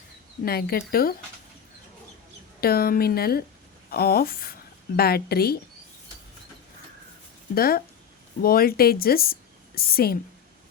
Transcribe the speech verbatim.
negative terminal of battery, the voltage is same.